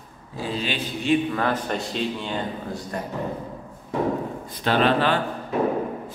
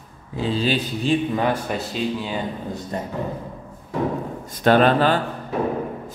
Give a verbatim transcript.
Здесь вид на соседнее здание. Сторона